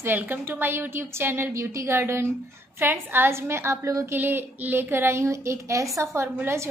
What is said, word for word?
Welcome to my YouTube channel beauty garden. Friends, आज मैं आप लोगों के लिए लेकर आई हूँ एक ऐसा फॉर्मूला जो